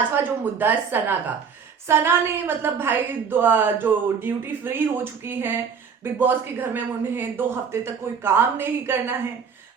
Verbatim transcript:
पांचवा जो मुद्दा है सना का, सना ने मतलब भाई जो ड्यूटी फ्री हो चुकी हैं बिग बॉस के घर में, उन्हें दो हफ्ते तक कोई काम नहीं करना है।